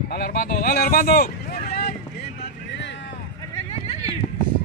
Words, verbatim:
Dale Armando, dale Armando.